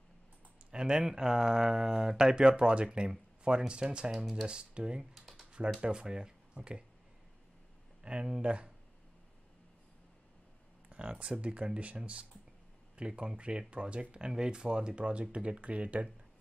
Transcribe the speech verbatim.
and then uh, type your project name. For instance, I am just doing Flutterfire. Okay, and uh, accept the conditions, click on create project and wait for the project to get created.